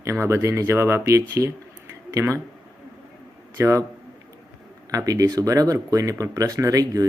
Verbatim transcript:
એમાં બધાને જવાબ આપીએ છીએ, તેમાં જવાબ આપી દઈશું. બરાબર, કોઈને પણ પ્રશ્ન રહી ગયો